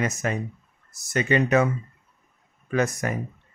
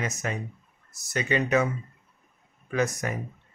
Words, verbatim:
minus sign, second term plus sign.